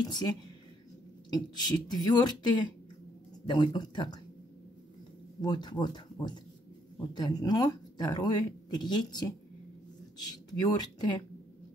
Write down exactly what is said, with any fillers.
третье, четвертое. Давай вот так. Вот, вот, вот. Вот одно, второе, третье, четвертое.